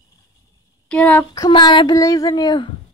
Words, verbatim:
Get up, come on, I believe in you.